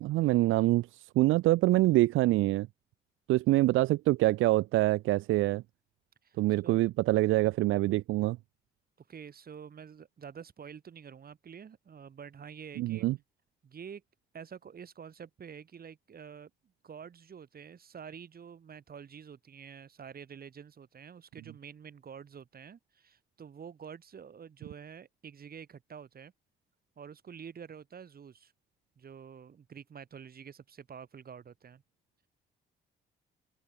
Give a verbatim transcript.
हाँ, मैंने नाम सुना तो है पर मैंने देखा नहीं है। तो इसमें बता सकते हो क्या क्या होता है, कैसे है? तो मेरे को सो भी पता लग जाएगा, फिर मैं भी देखूंगा। ओके, सो मैं ज़्यादा स्पॉइल तो नहीं करूँगा आपके लिए, बट हाँ ये है कि हम्म। ये एक ऐसा को, इस कॉन्सेप्ट पे है कि लाइक गॉड्स जो होते हैं, सारी जो मैथोलॉजीज होती हैं, सारे रिलीजन्स होते हैं, उसके जो मेन मेन गॉड्स होते हैं, तो वो गॉड्स जो है एक जगह इकट्ठा होते हैं, और उसको लीड कर रहा होता है जूस, जो ग्रीक मैथोलॉजी के सबसे पावरफुल गॉड होते हैं।